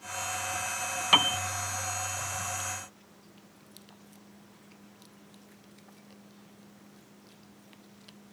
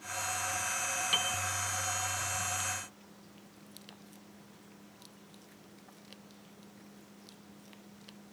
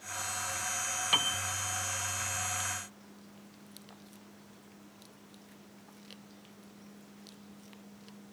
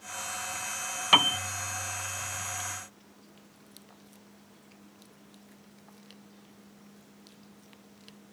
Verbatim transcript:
(no speech)